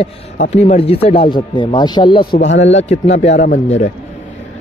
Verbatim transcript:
अपनी मर्जी से डाल सकते हैं। माशाल्लाह सुबहान अल्लाह, कितना प्यारा मंदिर है।